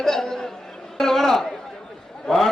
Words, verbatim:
வாடா